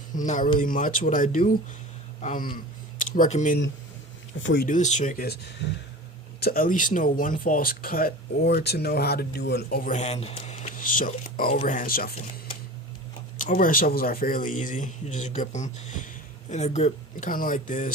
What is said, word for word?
not really much. What I do um, recommend before you do this trick is to at least know one false cut, or to know how to do an overhand sh overhand shuffle. Overhand shuffles are fairly easy. You just grip them in a grip kind of like this.